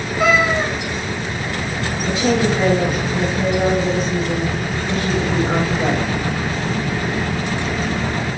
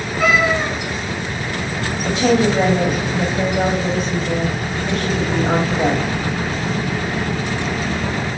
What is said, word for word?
A change in weather has been relatively season, which should be on today.